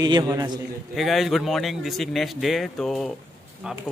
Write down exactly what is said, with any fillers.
ये होना चाहिए। Hey guys, good morning, this is next day. तो आपको